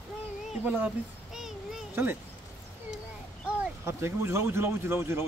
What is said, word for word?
एक बार लगा प्लीज। चले आप जाके वो झूला वो झूला वो झूला वो झूला